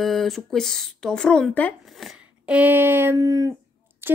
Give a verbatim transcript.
su questo fronte. E